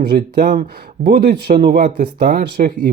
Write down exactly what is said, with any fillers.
життям, будуть шанувати старших і